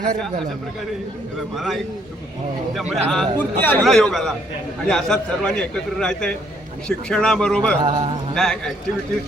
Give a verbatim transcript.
अशा प्रकारे मला एक त्यामुळे हा योग आला आणि असाच सर्वांनी एकत्र राहायचंय शिक्षणाबरोबर त्या ऍक्टिव्हिटीज